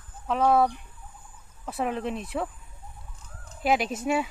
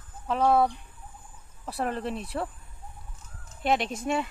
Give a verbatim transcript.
অলপ ওচৰলৈকে নিছোঁ সেয়া দেখিছেনে